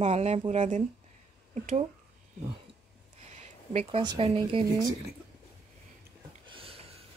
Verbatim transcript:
संभाल रहे हैं पूरा दिन। उठो ब्रेकफास्ट करने के लिए।